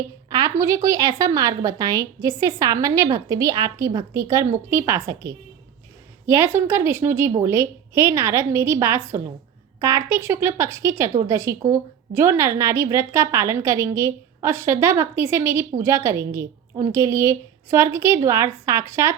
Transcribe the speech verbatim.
आप मुझे कोई ऐसा मार्ग बताएं जिससे सामान्य भक्त भी आपकी भक्ति कर मुक्ति पा सके। यह सुनकर विष्णु जी बोले, हे नारद, मेरी बात सुनो। कार्तिक शुक्ल पक्ष की चतुर्दशी को जो नर नारी व्रत का पालन करेंगे और श्रद्धा भक्ति से मेरी पूजा करेंगे, उनके लिए स्वर्ग के द्वार साक्षात